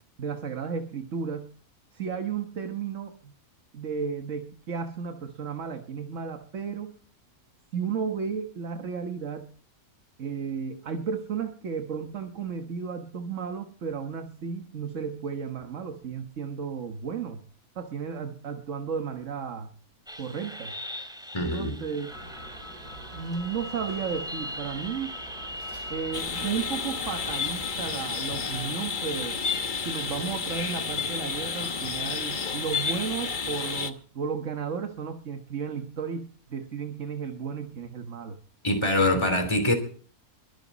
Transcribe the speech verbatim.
de las Sagradas Escrituras, sí hay un término de, de qué hace una persona mala, quién es mala, pero si uno ve la realidad, eh, hay personas que de pronto han cometido actos malos, pero aún así no se les puede llamar malos, siguen siendo buenos, o sea, siguen actuando de manera correcta. Entonces, no sabría decir, para mí eh, es un poco fatalista la, la opinión, pero si nos vamos a traer en la parte de la guerra, al final los buenos o los, o los ganadores son los quienes escriben la historia y deciden quién es el bueno y quién es el malo. Y pero para ti, ¿qué,